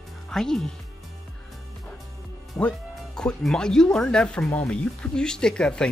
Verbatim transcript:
Hi. What? Quit. You learned that from Mommy. You you stick that thing